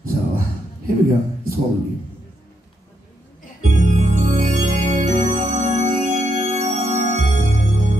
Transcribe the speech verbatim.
So here we go. It's all of you.